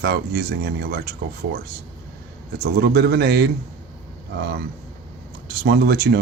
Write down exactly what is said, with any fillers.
without using any electrical force. It's a little bit of an aid. Um, just wanted to let you know